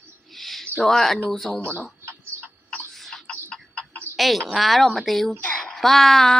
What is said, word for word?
တော့အနူဆုံးပေါ့နော်အေးငါတော့မသေးဘူးဘာ